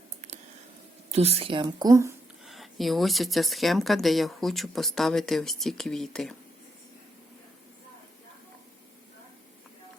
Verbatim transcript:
ту схемку. І ось оця схемка, де я хочу поставити ось ці квіти.